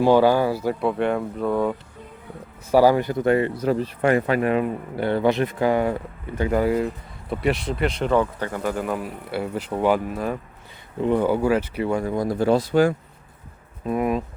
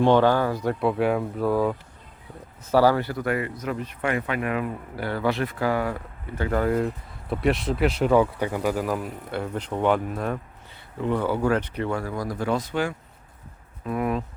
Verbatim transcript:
mora, że tak powiem, bo staramy się tutaj zrobić fajne, fajne warzywka i tak dalej. To pierwszy, pierwszy rok tak naprawdę nam wyszło ładne. Ogóreczki ładne, ładne wyrosły.